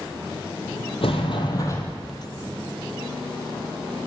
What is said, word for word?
(no speech)